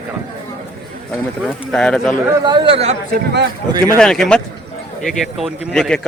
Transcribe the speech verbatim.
बघा मित्रांनो टायर चालू आहे. किंमत आहे ना किंमत एक एक्कावन्न किंमत एक